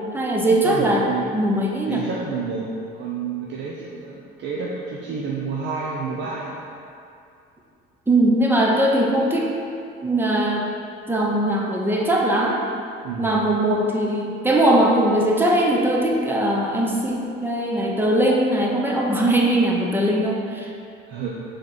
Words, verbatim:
hay là dế tuất là mùng mấy nhỉ? Dế tuất là mùng một, còn cái đấy thì cái Đắc Chu Chi là mùa hai hay mùa ba. Ừ, nhưng mà tôi thì không thích à, dòng nhạc của dế chất lắm. Ừ. Mà mùa một thì cái mùa mà cùng với dế chất ấy thì tôi thích uh, em xê đây này, Tờ Linh này, không biết ông có hay nghe nhạc của Tờ Linh không? Ừ.